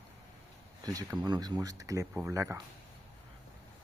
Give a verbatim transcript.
see on siuke mõnus must kleepuv läga.